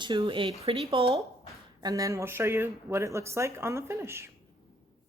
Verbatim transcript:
to a pretty bowl, and then we'll show you what it looks like on the finish.